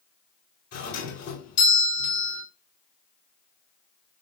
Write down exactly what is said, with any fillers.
(no speech)